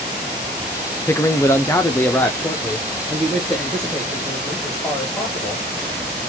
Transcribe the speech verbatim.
Pickering would undoubtedly arrive shortly, and we wish to anticipate his movements as far as possible.